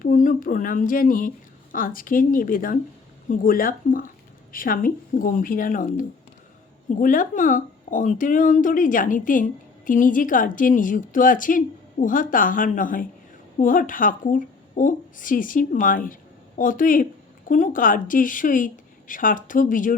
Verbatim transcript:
পূর্ণ প্রণাম জানিয়ে আজকের নিবেদন গোলাপ মা, স্বামী গম্ভীরানন্দ। গোলাপ মা অন্তরে অন্তরে জানিতেন তিনি যে কার্যে নিযুক্ত আছেন উহা তাহার নহে, উহা ঠাকুর ও শ্রী শ্রী মায়ের। অতএব কোনো কার্যের সহিত স্বার্থ বিজড়িত